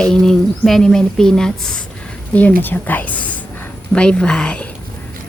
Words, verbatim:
Kainin many many peanuts. Ayun na siya guys. Bye bye.